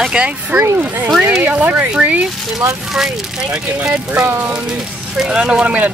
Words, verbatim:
Okay, free. Ooh, free. I like free. free. We love free. Thank, Thank you. you. Headphones. I don't know what I'm gonna